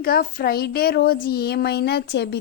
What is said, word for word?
ఇక ఫ్రైడే రోజు ఏమైనా చెబితే